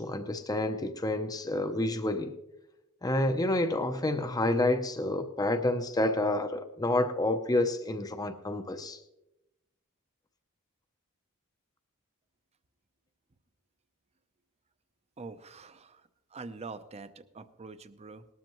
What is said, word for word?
understand the trends uh, visually. And you know, it often highlights uh, patterns that are not obvious in raw numbers. Oh, I love that approach, bro.